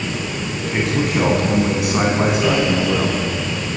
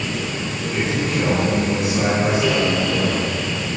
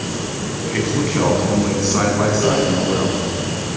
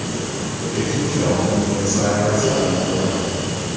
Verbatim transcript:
It takes me to Cheltenham side by side with my brother.